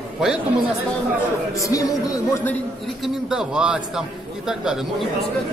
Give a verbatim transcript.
Поэтому мы настаиваем, СМИ могут, можно рекомендовать там и так далее, но не пускать